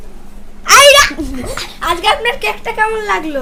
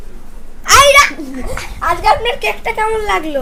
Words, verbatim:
আজকে আপনার কেকটা কেমন লাগলো?